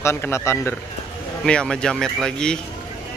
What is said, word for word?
Kan kena thunder. Nih sama jamet lagi.